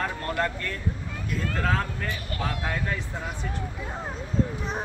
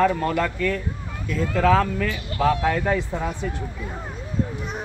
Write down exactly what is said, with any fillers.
मौला के एहतराम में बाकायदा इस तरह से झुक गया।